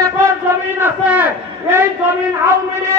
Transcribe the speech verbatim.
জমিন আছে, এই জমিন আওয়ামী লীগ